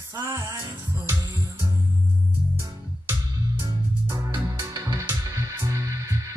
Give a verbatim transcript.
fight for you.